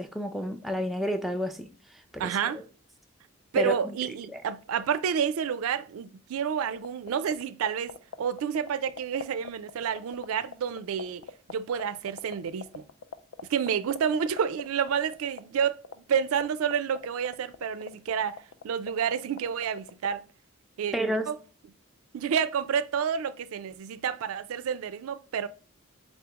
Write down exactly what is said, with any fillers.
es como con, a la vinagreta, algo así. Ajá. Precioso. Pero Pero, y, y increíble. a- aparte de ese lugar, quiero algún, no sé si tal vez, o tú sepas ya que vives allá en Venezuela, algún lugar donde yo pueda hacer senderismo. Es que me gusta mucho y lo malo es que yo pensando solo en lo que voy a hacer, pero ni siquiera los lugares en que voy a visitar. Eh, Pero yo, yo ya compré todo lo que se necesita para hacer senderismo, pero